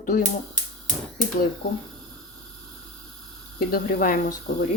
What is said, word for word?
Готуємо підливку, підогріваємо сковорідку.